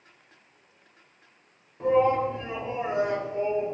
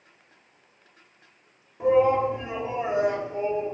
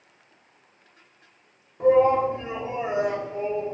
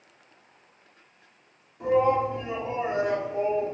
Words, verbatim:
From your apple